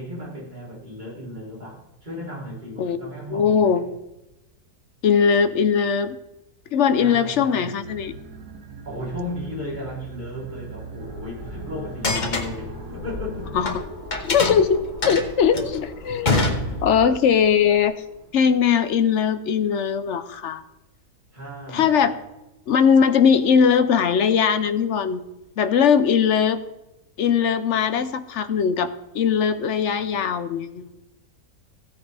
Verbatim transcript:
ที่มันเป็นแนวแบบอินเลิฟอินเลิฟอะช่วยแนะนำหน่อยสิโอวันนี้ก็แม่ผอมด้ว้ยอินเลิฟอินเลิฟพี่บอลอินเลิฟช่วงไหนคะตอนนี้โอ้โหช่วงนี้เลยกำลังอินเลิฟเลยแบบโอ้โหโลกเป็นสีชมพูเลย อ๋อโอเคเพลงแนว in love in love เหรอคะใช่ถ้าแบบมันมันจะมี in love หลายระยะนะพี่บอลแบบเริ่ม in love in love มาได้สักพักหนึ่งกับ in love ระยะยาวเนี่ย